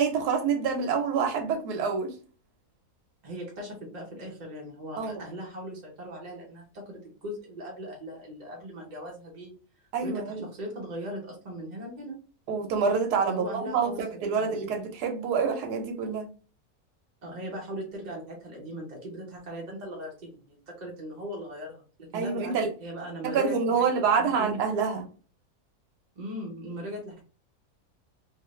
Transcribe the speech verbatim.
طب خلاص نبدأ من الأول وهحبك من الأول. هي اكتشفت بقى في الاخر، يعني هو اه اهلها حاولوا يسيطروا عليها لانها افتكرت الجزء اللي قبل اهلها اللي قبل ما جوازها بيه، وهي ايوه كانت ايوه شخصيتها اتغيرت اصلا من هنا لهنا. وتمردت على هو قال لها باباها خلاص وسابت الولد اللي كانت بتحبه، ايوه الحاجات دي كلها. اه هي بقى حاولت ترجع لحياتها القديمه، انت اكيد بتضحك عليا، ده انت اللي غيرتيني. هي افتكرت ان هو اللي غيرها، لكن لا ايوه انت بالعكس، اللي هي بقى لما افتكرت رجعت ان هو اللي لحياتها بعدها عن القديمه. اهلها. امم لما رجعت